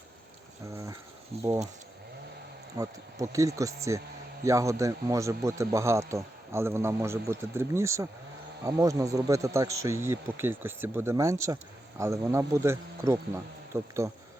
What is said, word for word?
Бо от по кількості ягоди може бути багато, але вона може бути дрібніша. А можна зробити так, що її по кількості буде менша, але вона буде крупна. Тобто